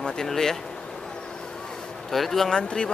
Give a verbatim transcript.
Matiin dulu ya. Toilet juga ngantri, Pak.